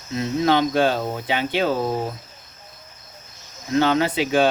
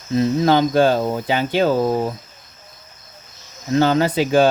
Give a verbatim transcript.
nòm cơ chàng chiếu nòm nó sẽ